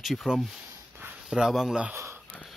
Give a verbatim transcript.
from Ra Bangla.